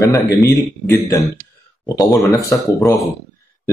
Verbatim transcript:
غنى جميل جدا وطور من نفسك وبرافو.